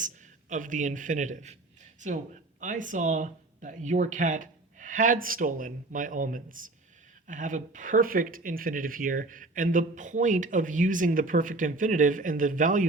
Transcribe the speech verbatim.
of the infinitive. So I saw that your cat had stolen my almonds. I have a perfect infinitive here, and the point of using the perfect infinitive and the value